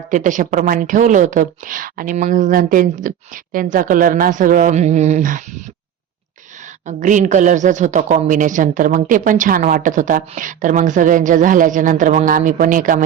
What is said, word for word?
ते तशाप्रमाणे ठेवलं होतं. आणि मग त्यांचा कलर ना सगळं ग्रीन कलरचाच होता कॉम्बिनेशन, तर मग ते पण छान वाटत होता. तर मग सगळ्यांच्या झाल्याच्या नंतर मग आम्ही पण एका